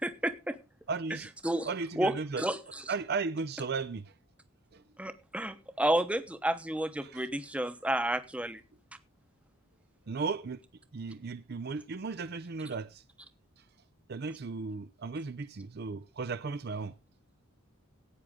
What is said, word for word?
How do you So how do you think you're what going to what how, how are you going to survive me? I was going to ask you what your predictions are actually. No, you you, you, you, most, you most definitely know that you're going to I'm going to beat you. So because you're coming to my home.